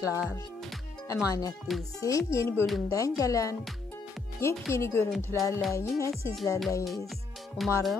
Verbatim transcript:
Əmanətlisi yeni bölümdən gələn yepyeni görüntülərlə yine sizlerleyiz. Umarım